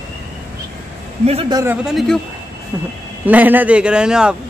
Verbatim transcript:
मेरे से डर रहा है, पता नहीं क्यों। नए नए देख रहे हैं ना आप।